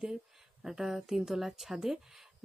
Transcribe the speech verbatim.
বাড়িতে একটা তিনতলার ছাদে